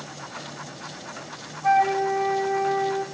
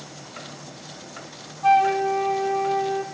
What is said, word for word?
(no speech)